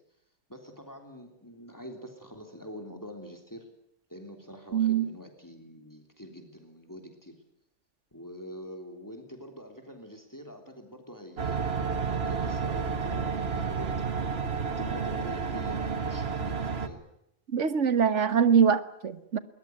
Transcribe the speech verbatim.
بس طبعا عايز بس اخلص الاول موضوع الماجستير، لانه بصراحه واخد من مم. وقتي كتير جدا ومن جهدي كتير. و... وانت برضو على فكره الماجستير اعتقد برضو هي... هيأثر على تفكيرك دلوقتي. انت ناويه تعملي ايه فيه؟ وشغلك عامل ازاي؟ بإذن الله هخلي وقت.